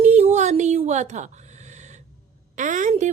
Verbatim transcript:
नहीं हुआ नहीं हुआ था, एंड